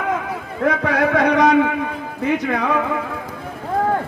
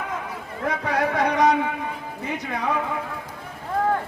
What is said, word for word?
पहलवान बीच में आओ।